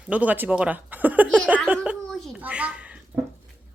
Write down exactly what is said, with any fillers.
너도 같이 먹어라. 이게 나무 속옷이 봐봐.